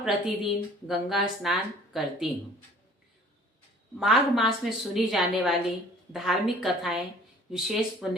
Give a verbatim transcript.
प्रतिदिन गंगा स्नान करती हूँ। माघ मास में सुनी जाने वाली धार्मिक कथाएं विशेष पुण्य